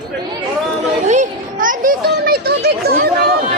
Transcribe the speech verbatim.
Uy! Ah, dito! May tubig doon!